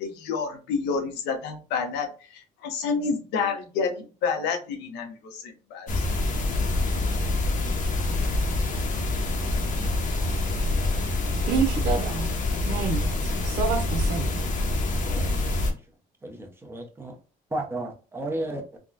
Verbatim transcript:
یار به یاری زدن بلد، اصلا این درگری بلد این امیرحسین بلد. لینکی دادم نمیاد صحبت کن سنی خیلی صحبت کن آقای